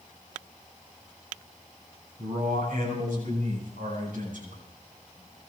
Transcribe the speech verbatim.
The raw animals beneath are identical.